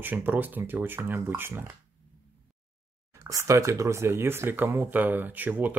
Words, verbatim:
Очень простенький, очень обычный. Кстати, друзья, если кому-то чего-то